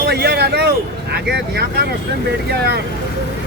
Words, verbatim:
भैया यादव आगे यहाँ का रेस्टोरेंट बैठ गया यार।